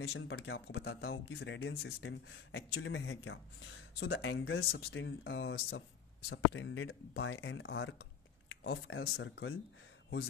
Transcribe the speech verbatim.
Definition पढ़ के आपको बताता हूँ कि रेडियन सिस्टम एक्चुअली में है क्या। So the angle subtended bye an arc of a circle whose